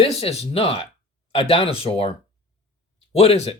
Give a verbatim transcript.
This is not a dinosaur. What is it?